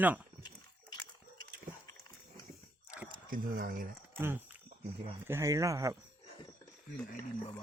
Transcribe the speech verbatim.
น้องกินทุกอย่างเลยอืมกินทุกอย่างคือไฮล่าครับ